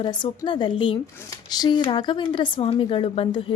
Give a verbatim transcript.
ಅವರ ಸ್ವಪ್ನದಲ್ಲಿ ಶ್ರೀ ರಾಘವೇಂದ್ರ ಸ್ವಾಮಿಗಳು ಬಂದು